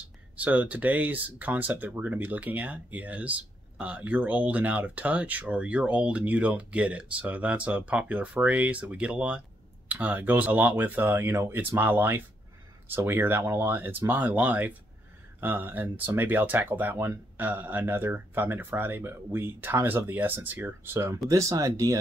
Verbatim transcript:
So today's concept that we're going to be looking at is uh, you're old and out of touch, or you're old and you don't get it. So that's a popular phrase that we get a lot. Uh, it goes a lot with, uh, you know, it's my life. So we hear that one a lot. It's my life. Uh, and so maybe I'll tackle that one uh, another Five Minute Friday, but we time is of the essence here. So this idea